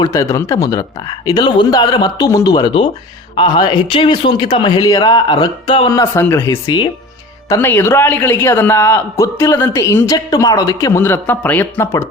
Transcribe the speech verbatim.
ಕೊಳ್ತಾ ಇದ್ರಂತೆ ಮುನಿರತ್ನ. ಇದೆಲ್ಲ ಒಂದಾದರೆ ಮತ್ತೂ ಮುಂದುವರೆದು ಆ ಎಚ್ ಐ ವಿ ಸೋಂಕಿತ ಮಹಿಳೆಯರ ರಕ್ತವನ್ನು ಸಂಗ್ರಹಿಸಿ ತನ್ನ ಎದುರಾಳಿಗಳಿಗೆ ಅದನ್ನು ಗೊತ್ತಿಲ್ಲದಂತೆ ಇಂಜೆಕ್ಟ್ ಮಾಡೋದಕ್ಕೆ ಮುನಿರತ್ನ ಪ್ರಯತ್ನ ಪಡ್ತಾರೆ.